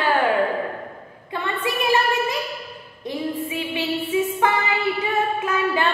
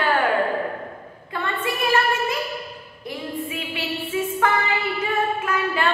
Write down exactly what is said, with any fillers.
Come on, sing along with me. Incy Wincy Spider climbed up